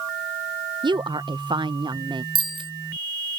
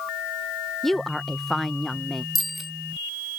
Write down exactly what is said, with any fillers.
You are a fine young man.